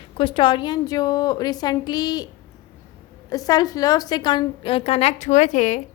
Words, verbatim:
कुस्टोरियन जो recently self love से connect हुए थे